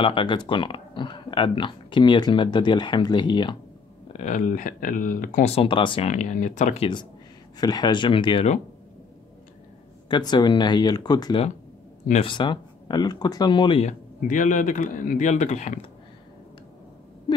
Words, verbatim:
العلاقة كتكون عندنا كمية المادة ديال الحمض اللي هي الكونسنتراسيون يعني التركيز في الحجم ديالو كتساوي لنا هي الكتلة نفسها على الكتلة المولية ديال داك ديال داك الحمض.